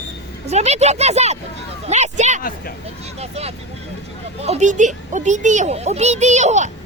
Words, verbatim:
Зроби крок назад! Настя! Обійди, обійди його, обійди його!